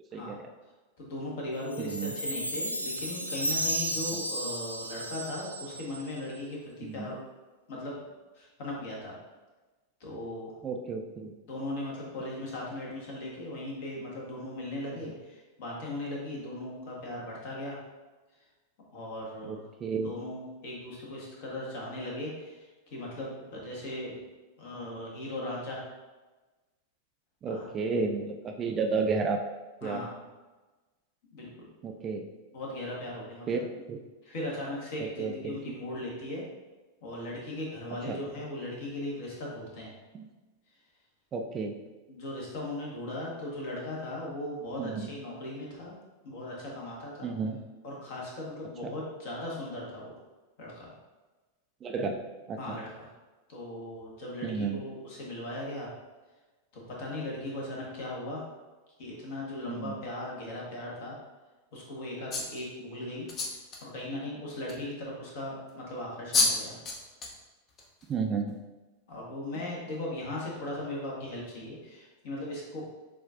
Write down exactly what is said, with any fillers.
सही कह रहे हाँ, हैं आप। तो दोनों परिवारों के रिश्ते हुँ, अच्छे नहीं थे, लेकिन कहीं न कहीं जो अ, लड़का था, उसके मन में लड़की के प्रति हुँ। प्यार मतलब पनप गया था। तो ओके, ओके। दोनों ने मतलब कॉलेज में साथ में एडमिशन लेके वहीं पे मतलब दोनों मिलने लगे, बातें होने लगी, दोनों का प्यार बढ़ता गया और ओके। दोनों एक-दूसरे को इस कदर चाहने लगे कि मतलब जैसे अ, हीर और रांझा। हाँ, ओके, मतलब काफ़ी ज़्यादा गहरा प्यार। हाँ, बिल्कुल, ओके, बहुत गहरा प्यार हो गया फिर? मतलब। फिर अचानक से ओके, ज़िंदगी ओके। उनकी मोड़ लेती है और लड़की के घरवाले अच्छा, जो हैं, वो लड़की के लिए एक रिश्ता ढूँढते हैं। ओके। जो रिश्ता उन्होंने ढूँढा, तो जो लड़का था, वो बहुत हुँ, अच्छी नौकरी में था, बहुत अच्छा कमाता था हुँ, हुँ। और ख़ासकर मतलब अच्छा, बहुत ज़्यादा सुंदर था वो लड़का। लड़का। हाँ, अच्छा। लड़का। तो जब हुँ, लड़की हुँ, को उससे मिलवाया गया, तो पता नहीं लड़की को अचानक क्या हुआ कि इतना जो हुँ, लंबा हुँ। प्यार, गहरा प्यार था, उसको वो एकाएक भूल गई और कहीं न कहीं उस लड़के की तरफ उसका मतलब आकर्षण हो गया। हुँ, हुँ। अब मैं देखो अब यहाँ से थोड़ा-सा मेरे को आपकी हेल्प चाहिए कि मतलब इसको